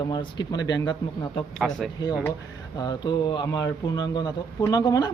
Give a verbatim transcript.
আমাৰ স্কিট মানে ব্যংগাত্মক নাটক আছে সেই হ'ব তো আমাৰ পূৰ্ণাংগ নাটক পূৰ্ণাংগ মানে